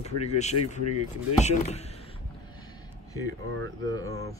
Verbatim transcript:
Pretty good shape, pretty good condition. Here are the uh,